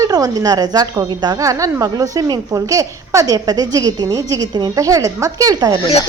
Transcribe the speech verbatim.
ಎಲ್ಲರೂ ಒಂದಿನ ರೆಸಾರ್ಟ್ಗೆ ಹೋಗಿದ್ದಾಗ ನನ್ನ ಮಗಳು ಸ್ವಿಮ್ಮಿಂಗ್ ಪೂಲ್ಗೆ ಪದೇ ಪದೇ ಜಿಗಿತೀನಿ ಜಿಗಿತೀನಿ ಅಂತ ಹೇಳಿದ್ ಮತ್ತೆ ಕೇಳ್ತಾ ಇರಲಿಲ್ಲ.